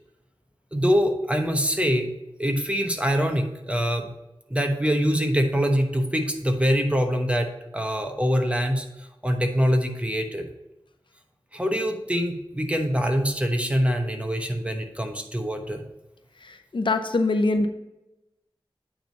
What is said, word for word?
Though I must say, it feels ironic uh, that we are using technology to fix the very problem that uh, overlands on technology created. How do you think we can balance tradition and innovation when it comes to water? That's the million